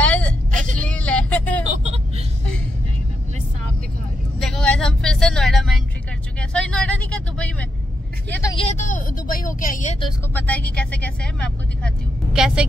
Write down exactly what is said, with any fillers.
सांप दिखा रही हूँ। देखो वैसे हम फिर से नोएडा में एंट्री कर चुके हैं। सॉरी नोएडा नहीं क्या, दुबई में। ये तो ये तो दुबई होके आई है तो इसको पता है कि कैसे कैसे है। मैं आपको दिखाती हूँ कैसे